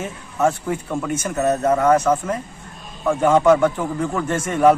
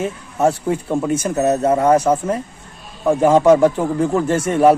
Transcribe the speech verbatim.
आज quiz competition कराया जा रहा है साथ में, और जहां पर बच्चों को बिल्कुल जैसे लाल